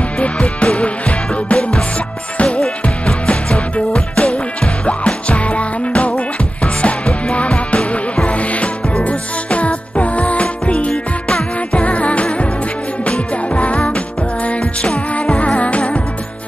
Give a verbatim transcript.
Bibirmu seksi, ditutup putih, dan caramu sebut namaku. Ku seperti ada di dalam penjara.